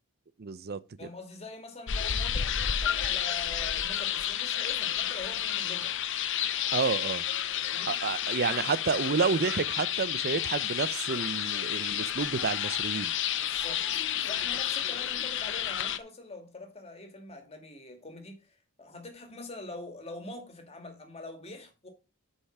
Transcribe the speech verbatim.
بالظبط فاهم كده. قصدي؟ زي مثلا لو مواطن اجنبي اتفرج على اللغه المصريه مش هيفهم حتى لو هو فاهم اللغه. اه اه. آه، فاهمني؟ آه، يعني حتى ولو ضحك حتى مش هيضحك بنفس ال... الاسلوب بتاع المصريين. بالظبط. فاحنا نفس الكلام ينطبق علينا. يعني انت مثلا لو اتفرجت على اي فيلم اجنبي كوميدي هتضحك مثلا لو لو موقف اتعمل، اما لو بيحكوا